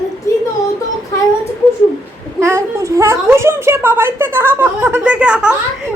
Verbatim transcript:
হ্যাঁ কুসুম সে বাবাই থেকে